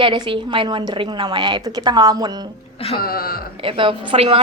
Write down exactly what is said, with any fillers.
ada sih main Wondering namanya, itu kita ngelamun. Uh, itu sering banget